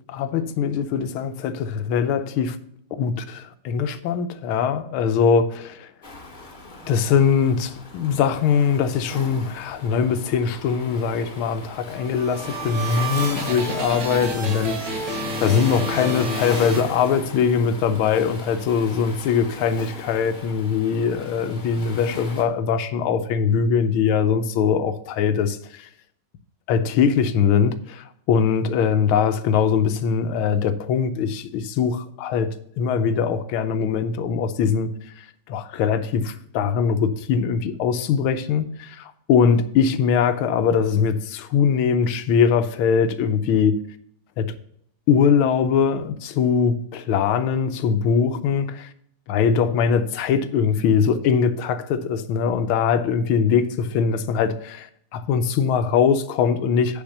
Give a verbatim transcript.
Arbeitsmäßig würde ich sagen, zurzeit relativ gut eingespannt, ja. Also, das sind Sachen, dass ich schon, ja, neun bis zehn Stunden, sage ich mal, am Tag eingelastet bin, nur durch Arbeit und dann da sind noch keine teilweise Arbeitswege mit dabei und halt so sonstige Kleinigkeiten wie, äh, wie 'ne Wäsche wa waschen, aufhängen, bügeln, die ja sonst so auch Teil des Alltäglichen sind. Und, ähm, da ist genau so 'n bisschen, äh, der Punkt. Ich ich suche halt immer wieder auch gerne Momente, um aus diesen doch relativ starren Routinen irgendwie auszubrechen. Und ich merke aber, dass es mir zunehmend schwerer fällt, irgendwie halt Urlaube zu planen, zu buchen, weil doch meine Zeit irgendwie so eng getaktet ist, ne? Und da halt irgendwie 'n Weg zu finden, dass man halt ab und zu mal rauskommt und nicht